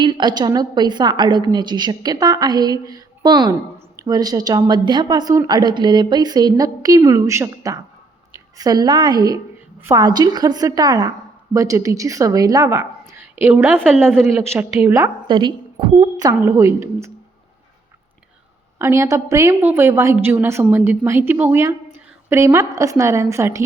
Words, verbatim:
अचानक पैसा अडकण्याची शक्यता आहे, पण वर्षाच्या मध्यापासून अडकलेले पैसे नक्की मिळू शकतात. सल्ला आहे, फाजील खर्च टाळा, बचतीची सवय लावा. एवढा सल्ला जरी लक्षात ठेवला तरी खूप चांगलं होईल तुमचं. आणि आता प्रेम व वैवाहिक जीवनासंबंधित माहिती बघूया. प्रेमात असणाऱ्यांसाठी